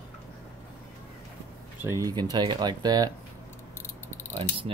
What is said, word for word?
So you can take it like that and snip